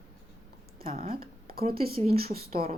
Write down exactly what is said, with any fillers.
Так, крутись в іншу сторону.